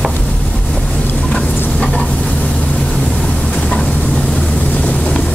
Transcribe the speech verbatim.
(no speech)